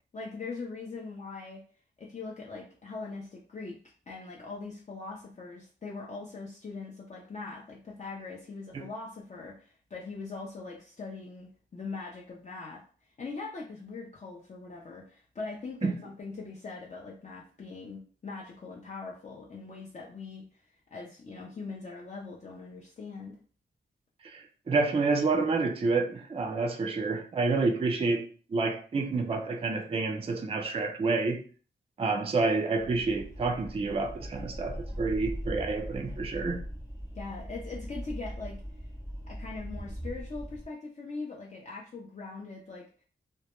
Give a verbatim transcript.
Like, there's a reason why, if you look at, like, Hellenistic Greek and, like, all these philosophers, they were also students of, like, math. Like, Pythagoras, he was a philosopher, but he was also, like, studying the magic of math. And he had, like, this weird cult or whatever, but I think there's something to be said about, like, math being magical and powerful in ways that we, as, you know, humans at our level, don't understand. It definitely has a lot of magic to it, uh, that's for sure. I really appreciate, like, thinking about that kind of thing in such an abstract way. Um, so I, I appreciate talking to you about this kind of stuff. It's very, very eye-opening for sure. Yeah, it's it's good to get, like, a kind of more spiritual perspective for me, but, like, an actual grounded, like,